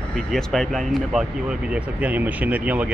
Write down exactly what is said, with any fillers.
अभी gas pipeline में बाकी और भी देख सकते हैं ये मशीनरियाँ वगैरह